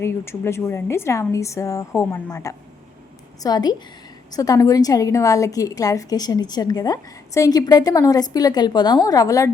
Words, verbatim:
యూట్యూబ్లో చూడండి, శ్రావణీస్ హోమ్ అనమాట. సో అది సో తన గురించి అడిగిన వాళ్ళకి క్లారిఫికేషన్ ఇచ్చాను కదా. సో ఇంక ఇప్పుడైతే మనం రెసిపీలోకి వెళ్ళిపోదాము. రవ్వ లడ్డు